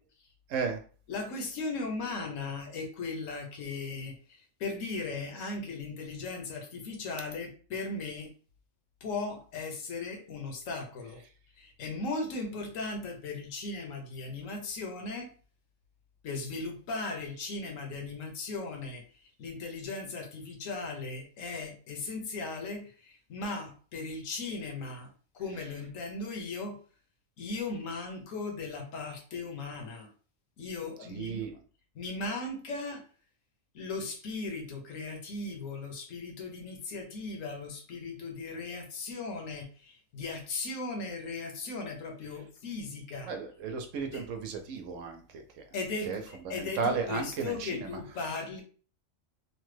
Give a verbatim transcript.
Eh. La questione umana è quella che, per dire, anche l'intelligenza artificiale per me può essere un ostacolo. È molto importante per il cinema di animazione. Per sviluppare il cinema di animazione l'intelligenza artificiale è essenziale, ma per il cinema come lo intendo io, io manco della parte umana. Io sì. mi, mi manca lo spirito creativo, lo spirito di iniziativa, lo spirito di reazione, di azione e reazione proprio fisica. E lo spirito improvvisativo anche, che, ed è, che è fondamentale ed è anche nel cinema. Parli